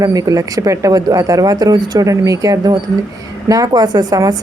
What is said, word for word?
మీకు లక్ష్య పెట్టవద్దు. ఆ తర్వాత రోజు చూడండి, మీకే అర్థమవుతుంది. నాకు అసలు సమస్య